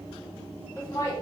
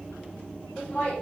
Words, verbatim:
It might